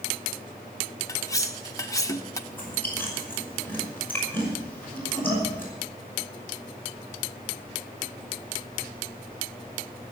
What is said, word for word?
(no speech)